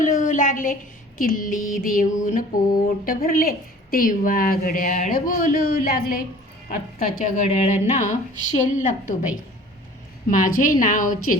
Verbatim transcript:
बोलू लागले, किल्ली देऊन पोट भरले, तेव्हा घड्याळ बोलू लागले. आत्ताच्या घड्याळांना शेल लागतो बाई. माझे नाव चे